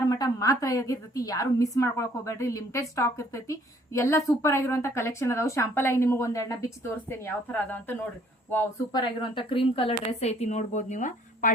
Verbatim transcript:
ಮಟ್ಟ ಮಾತ್ರ ಆಗಿರ್ತೈತಿ. ಯಾರು ಮಿಸ್ ಮಾಡ್ಕೊಳಕ್ ಹೋಗ್ಬೇಡ್ರಿ. ಲಿಮಿಟೆಡ್ ಸ್ಟಾಕ್ ಇರ್ತೈತಿ. ಎಲ್ಲ ಸೂಪರ್ ಆಗಿರುವಂತ ಕಲೆಕ್ಷನ್ ಅದಾವ. ಶಾಂಪಲ್ ಆಗಿ ನಿಮಗೆ ಒಂದೆರಡನ್ನ ಬಿಚ್ಚಿ ತೋರಿಸ್ತೇನೆ ಯಾವ ತರ ಅದಾವ ಅಂತ ನೋಡ್ರಿ. ವಾವ್, ಸೂಪರ್ ಆಗಿರುವಂತ ಕ್ರೀಮ್ ಕಲರ್ ಡ್ರೆಸ್ ಐತಿ, ನೋಡ್ಬೋದು ನೀವು.